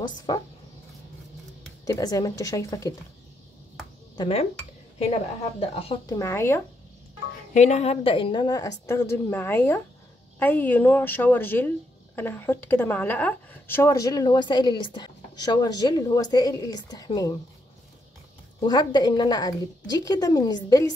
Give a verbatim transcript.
وصفه تبقى زي ما انت شايفه كده. تمام. هنا بقى هبدا احط معايا، هنا هبدا ان انا استخدم معايا اي نوع شاور جل. انا هحط كده معلقه شاور جل اللي هو سائل الاستحمام، شاور جل اللي هو سائل الاستحمام، وهبدا ان انا اقلب. دي كده بالنسبه لي